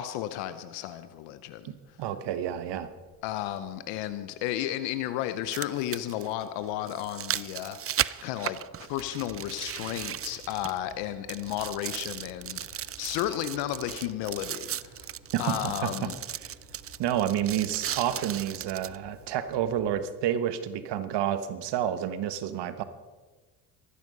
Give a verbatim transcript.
proselytizing side of religion. Okay, yeah, yeah. Um, and, and and you're right. There certainly isn't a lot a lot on the uh, kind of like personal restraint uh, and and moderation, and certainly none of the humility. Um, no, I mean these often these uh, tech overlords, they wish to become gods themselves. I mean, this was my